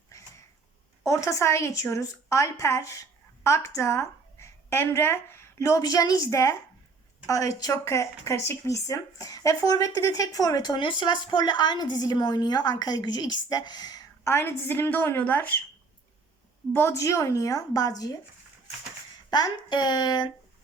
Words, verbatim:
Orta sahaya geçiyoruz. Alper, Akdağ, Emre, Lobjanijde. Çok karışık bir isim. Ve forvette de tek forvet oynuyor. Sivasspor'la aynı dizilim oynuyor. Ankaragücü. İkisi de aynı dizilimde oynuyorlar. Bodji oynuyor. Bodji. Ben ee,